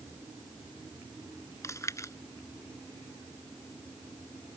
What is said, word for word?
(no speech)